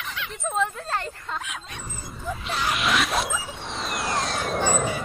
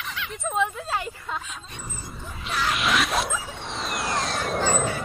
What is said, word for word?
কিছু বলতে চাই না।